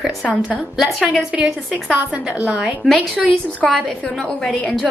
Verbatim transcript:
Santa. Let's try and get this video to six thousand likes. Make sure you subscribe if you're not already, and join